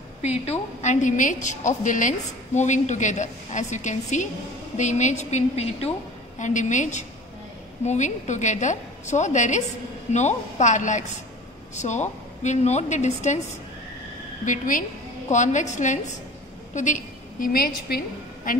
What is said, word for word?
P two and image of the lens moving together. As you can see, the image pin P two and image moving together. So there is no parallax. So we will note the distance between convex lens to the image pin and